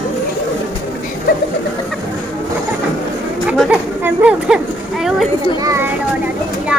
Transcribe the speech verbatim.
Em biết em em